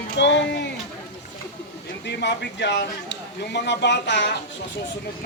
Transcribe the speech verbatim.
Kung hindi mabigyan yung mga bata sa susunod